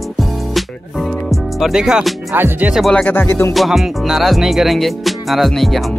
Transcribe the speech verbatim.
और देखा, आज जैसे बोला था कि तुमको हम नाराज़ नहीं करेंगे, नाराज़ नहीं किया हम